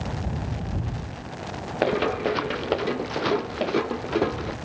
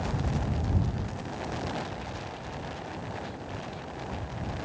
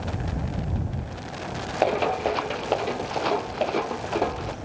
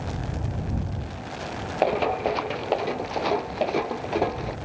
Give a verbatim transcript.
(no speech)